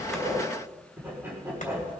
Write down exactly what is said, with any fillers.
(no speech)